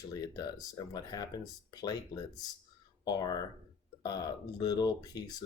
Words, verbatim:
Actually, it does. And what happens, platelets are uh, little pieces